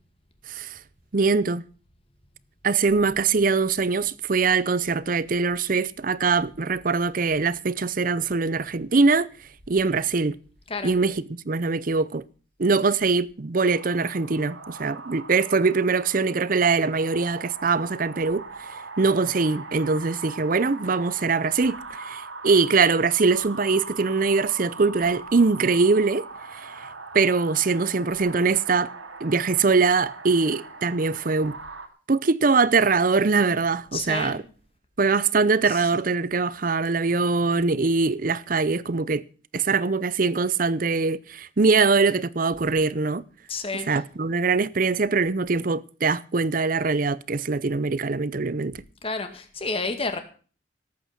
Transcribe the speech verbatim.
Miento. Hace más casi ya dos años fui al concierto de Taylor Swift. Acá recuerdo que las fechas eran solo en Argentina y en Brasil. Y Claro. en México, si más no me equivoco. No conseguí boleto en Argentina. O sea, eh, fue mi primera opción y creo que la de la mayoría que estábamos acá en Perú. No conseguí. Entonces dije, bueno, vamos a ir a Brasil. Y claro, Brasil es un país que tiene una diversidad cultural increíble, pero siendo cien por ciento honesta, viajé sola y también fue un poquito aterrador, la verdad. O Sí. sea, fue bastante aterrador tener que bajar del avión y las calles, como que estar como que así en constante miedo de lo que te pueda ocurrir, ¿no? O Sí. sea, fue una gran experiencia, pero al mismo tiempo te das cuenta de la realidad que es Latinoamérica, lamentablemente. Claro. Sí, ahí te,